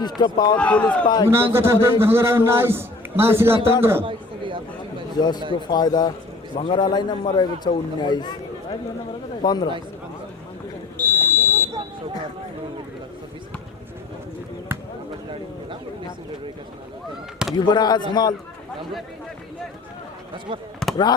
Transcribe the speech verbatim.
Menang terhadap Bhangra Nice masih Tangra. जसको फायदा भंगरालाई number रहेको छ उन्नाइस पन्ध्र युवराज हमाल